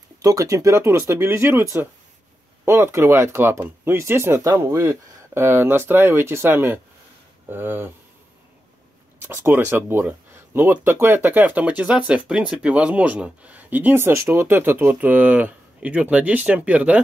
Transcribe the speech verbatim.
только температура стабилизируется, он открывает клапан. Ну, естественно, там вы э, настраиваете сами э, скорость отбора. Ну, вот такая, такая автоматизация, в принципе, возможна. Единственное, что вот этот вот э, идет на десять ампер, да?